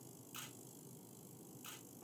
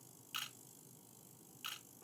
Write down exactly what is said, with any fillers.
(no speech)